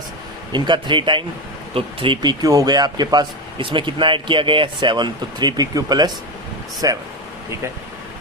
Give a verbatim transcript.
इनका three time तो three P Q हो गया आपके पास। इसमें कितना ऐड किया गया है, सेवन, तो three P Q plus seven, ठीक है।